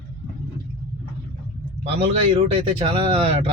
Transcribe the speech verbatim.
మామూలుగా ఈ రూట్ అయితే చాలా